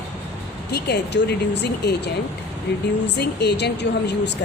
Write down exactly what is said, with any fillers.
ठीक है, जो रिड्यूसिंग एजेंट रिड्यूसिंग एजेंट जो हम यूज़